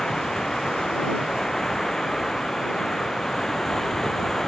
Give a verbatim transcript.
(no speech)